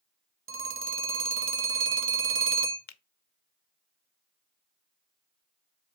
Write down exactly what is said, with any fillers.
(no speech)